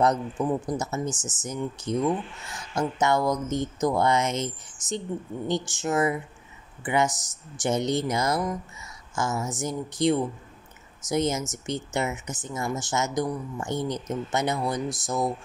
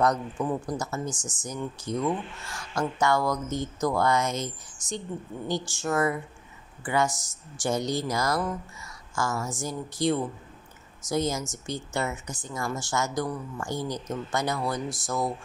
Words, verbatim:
pag pumupunta kami sa S N Q, ang tawag dito ay signature grass jelly ng uh, S N Q. So yan si Peter, kasi nga masyadong mainit yung panahon, so